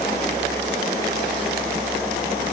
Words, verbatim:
(no speech)